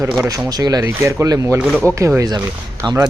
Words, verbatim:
ছোটোখাটো সমস্যাগুলো রিপেয়ার করলে মোবাইলগুলো ওকে হয়ে যাবে। আমরা